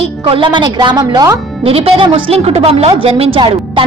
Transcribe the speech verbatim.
కొల్లం అనే గ్రామంలో నిరుపేద ముస్లిం కుటుంబంలో జన్మించాడు.